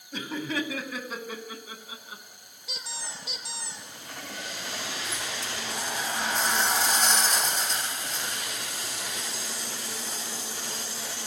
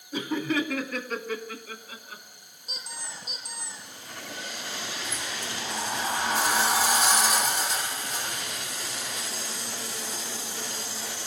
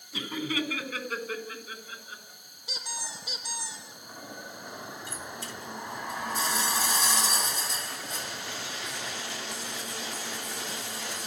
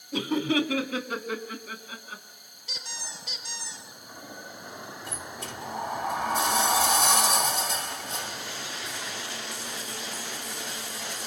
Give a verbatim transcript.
(no speech)